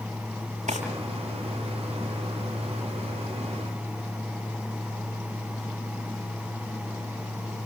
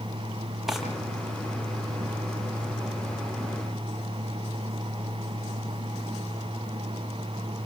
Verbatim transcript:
(no speech)